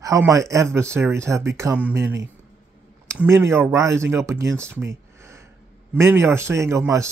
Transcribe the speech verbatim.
how my adversaries have become many. Many are rising up against me. Many are saying of my